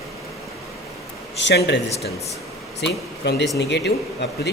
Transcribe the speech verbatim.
shunt resistance. See, from this negative up to the